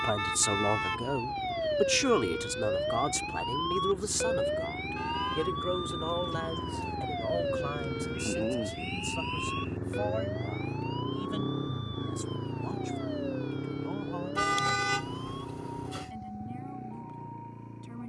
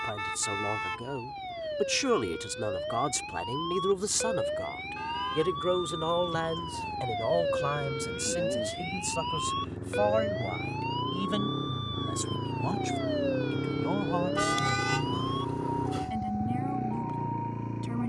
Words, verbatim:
planned it so long ago. But surely it is none of God's planning, neither of the Son of God. Yet it grows in all lands, and in all climes, and sends its hidden suckers far and wide, even as we may watch for it into your hearts and mind. And a narrow loop